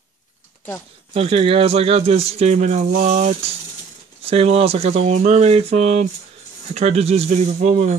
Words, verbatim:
Go. Okay, guys, I got this game in a lot. Same loss I got the one mermaid from. I tried to do this video before,